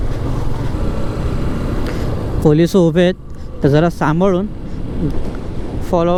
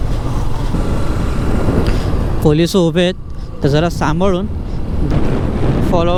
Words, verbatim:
police उभे आहेत तर जरा सांभाळून फॉलो